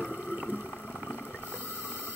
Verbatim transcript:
(no speech)